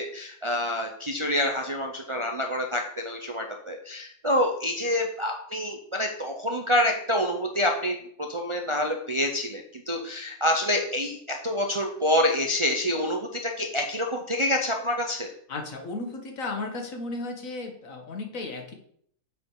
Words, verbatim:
আ খিচুড়ি আর হাঁসের মাংসটা রান্না করে থাকতেন ওই সময়টাতে। তো এই যে আপনি মানে তখনকার একটা অনুভূতি আপনি প্রথম এ না হলে পেয়েছিলেন। কিন্তু আসলে এই এত বছর পর এসে সেই অনুভূতিটা কি একই রকম থেকে গেছে আপনার কাছে? আচ্ছা, অনুভূতিটা আমার কাছে মনে হয় যে আ অনেকটাই একই।